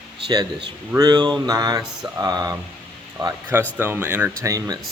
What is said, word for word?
She had this real nice um, like custom entertainment